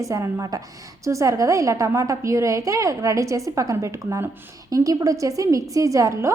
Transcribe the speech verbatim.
చేశానమాట. చూసారు కదా, ఇలా టమాటా ప్యూరీ అయితే రెడీ చేసి పక్కన పెట్టుకున్నాను. ఇంక ఇప్పుడు వచ్చేసి మిక్సీ జార్లో